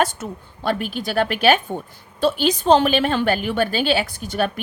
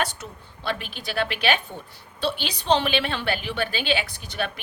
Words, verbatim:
To और B की जगह पे क्या है फोर। तो इस फॉर्मूले में हम वैल्यू भर देंगे, एक्स की जगह पी